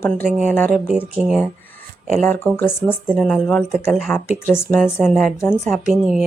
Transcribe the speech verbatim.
பண்ணுறீங்க? எல்லோரும் எப்படி இருக்கீங்க? எல்லாருக்கும் கிறிஸ்மஸ் தின நல்வாழ்த்துக்கள். Happy Christmas and advance happy new year.